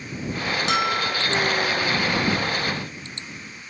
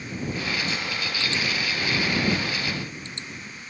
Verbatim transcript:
(no speech)